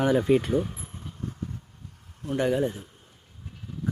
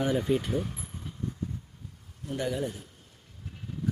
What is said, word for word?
వందల ఫీట్లు ఉండగలదు.